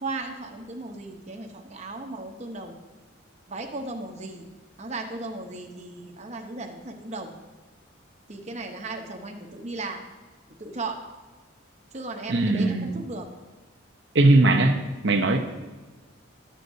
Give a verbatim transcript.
Hoa anh chọn nữ tướng màu gì thì anh phải chọn cái áo màu tương đồng. Váy cô dâu màu gì, áo dài cô dâu màu gì thì áo dài cứ rẻ cũng phải tương đồng. Thì cái này là hai vợ chồng anh phải tự đi làm, phải tự chọn. Chứ còn em ừ. cái đấy em không giúp được. Ê nhưng mà nhá, mày nói